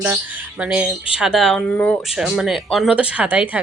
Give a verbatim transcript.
মানে সাদা অন্য মানে অন্য তো সাদাই থাকে।